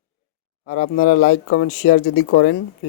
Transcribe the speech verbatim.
আর আপনারা like comment share যদি করেন